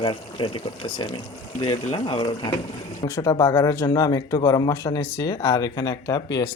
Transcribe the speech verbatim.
ready করতেছি আমি দিয়ে দিলাম আবার মাংসটা বাগারের জন্য আমি একটু গরম মশলা নিয়েছি আর এখানে একটা পেঁয়াজ